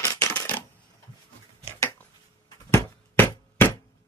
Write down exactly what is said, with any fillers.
(no speech)